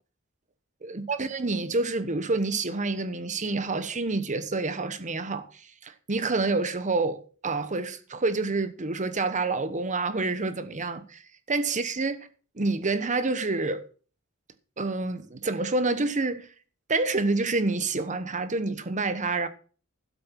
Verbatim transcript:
但是你就是比如说你喜欢一个明星也好，虚拟角色也好，什么也好，你可能有时候啊会会就是比如说叫她老公啊，或者说怎么样，但其实你跟他就是，嗯、怎么说呢，就是单纯的就是你喜欢他，就你崇拜他，然后。